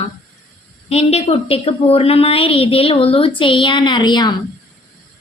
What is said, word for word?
എൻ്റെ കുട്ടിക്ക് പൂർണ്ണമായ രീതിയിൽ വുളൂ ചെയ്യാൻ അറിയാം.